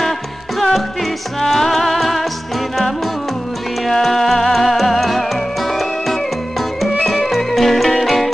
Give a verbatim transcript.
το χτίσα στην αμμούδια.